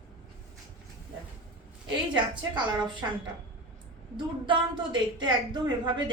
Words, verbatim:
এই যাচ্ছে কালার অপশানটা, দুর্দান্ত দেখতে, একদম এভাবে